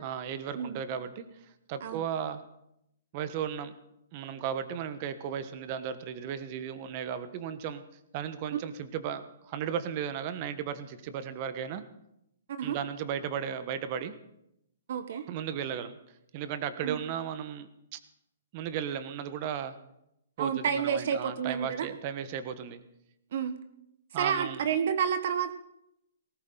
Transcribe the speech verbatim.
ఆ! ఏజ్ హ్మ్. వరకుంటది కాబట్టి, తక్కువ అవును. వయసులో ఉన్నాం మనం కాబట్టి, మనం ఇంకా ఎక్కువ వయసుంది. దాని తర్వాత రిజర్వేషన్స్ ఇవి ఉన్నాయి గాబట్టి, కొంచెం దాని నుంచి హ్మ్. కొంచెం ఫిఫ్టీ ప హండ్రెడ్ పర్సెంట్ లేదన్నా గానీ నైంటీ పర్సెంట్, సిక్స్టీ పర్సెంట్ వరకైనా హ్మ్. ఆహా! దాని నుంచి బయటపడే బయటపడి ఓకే. ముందుకు వెళ్ళగలం. ఎందుకంటే అక్కడే హుహు. ఉన్నా మనం ముందుకెళ్ళలేం. ఉన్నది గూడా అవును. పోతది. టైమ్ మనం వేస్ట్ ఇంకా టైమ్ అయిపోతుందేమో వాస్ట్ గదా! టైమ్ వేస్ట్ అయిపోతుంది. హ్మ్. ఆ! సరే ఆ మనం రెండు నెలల తర్వాత